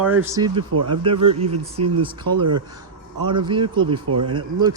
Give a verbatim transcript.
I've seen before. I've never even seen this color on a vehicle before, and it looks